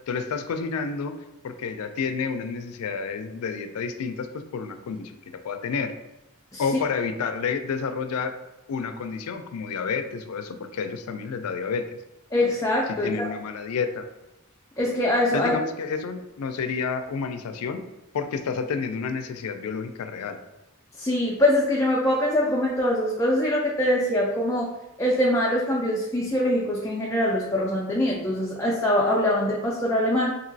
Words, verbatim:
tú le estás cocinando porque ella tiene unas necesidades de dieta distintas, pues por una condición que ella pueda tener, o sí. para evitarle desarrollar una condición como diabetes o eso, porque a ellos también les da diabetes. Exacto. Si tienen exacto. una mala dieta. Es que a eso, Entonces, digamos que eso no sería humanización, porque estás atendiendo una necesidad biológica real. Sí, pues es que yo me puedo pensar como en todas esas cosas y lo que te decía, como el tema de los cambios fisiológicos que en general los perros han tenido. Entonces, estaba, hablaban del pastor alemán